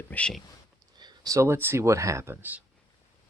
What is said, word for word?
machine. So let's see what happens.